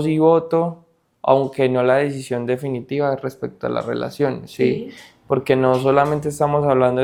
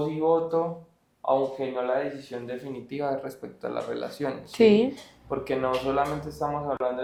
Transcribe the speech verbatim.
y voto, aunque no la decisión definitiva respecto a la relación, ¿sí? Sí. Porque no solamente estamos hablando